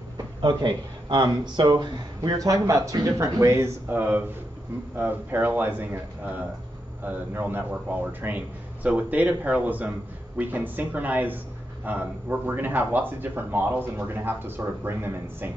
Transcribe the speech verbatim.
Okay, um, so we were talking about two different ways of, of parallelizing a, a, a neural network while we're training. So with data parallelism, we can synchronize, um, we're, we're going to have lots of different models, and we're going to have to sort of bring them in sync